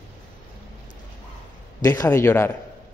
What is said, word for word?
Deja de llorar.